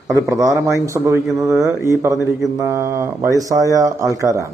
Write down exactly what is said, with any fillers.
അത് പ്രധാനമായും സംഭവിക്കുന്നത് ഈ പറഞ്ഞിരിക്കുന്ന വയസ്സായ ആൾക്കാരാണ്.